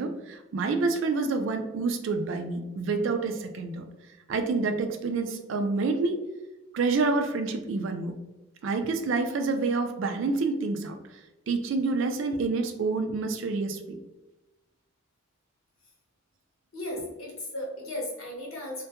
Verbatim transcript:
My best friend was the one who stood by me without a second thought. I think that experience uh, made me treasure our friendship even more. I guess life has a way of balancing things out, teaching you lesson in its own mysterious way. Yes, it's uh, yes, and it also